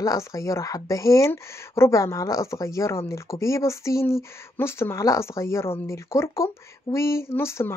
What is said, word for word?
معلقة صغيرة حبهان، ربع معلقة صغيرة من الكوبيبة الصيني، نص معلقة صغيرة من الكركم، ونص